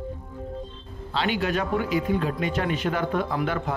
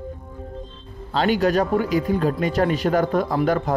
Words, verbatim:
आणि गजापूर येथील घटनेच्या निषेधार्थ आमदार